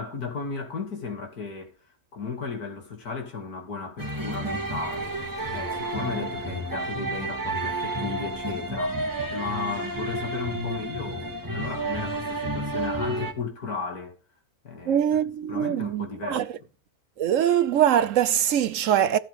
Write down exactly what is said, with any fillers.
Da come mi racconti sembra che comunque a livello sociale c'è una buona apertura mentale, eh, siccome mi hai detto che hai creato dei bei rapporti affettivi, eccetera, ma vorrei sapere un po' meglio allora com'era questa situazione anche culturale, eh, sicuramente è un po' Mm, diverso. eh, guarda, sì, cioè